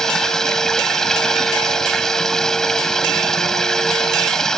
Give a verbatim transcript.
(no speech)